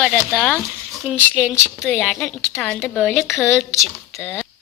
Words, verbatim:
Bu arada minişlerin çıktığı yerden iki tane de böyle kağıt çıktı.